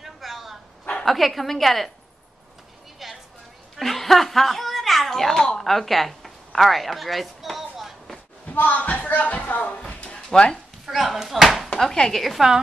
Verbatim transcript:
An umbrella. Okay, come and get it. Can you get it for me? I don't feel it at all. Yeah. Okay. All right, I'll be right. Small one. Mom, I forgot my phone. What? I forgot my phone. Okay, get your phone.